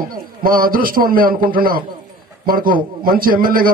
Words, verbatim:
మా అదృష్టం అని మేము అనుకుంటున్నాం. మనకు మంచి ఎమ్మెల్యే